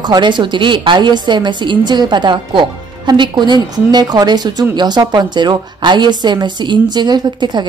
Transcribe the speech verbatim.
거래소들이 아이에스엠에스 인증을 받아왔고 한빛코는 국내 거래소 중 여섯 번째로 아이에스엠에스 인증을 획득하게